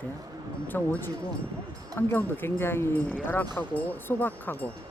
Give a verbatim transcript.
엄청 오지고 환경도 굉장히 열악하고 소박하고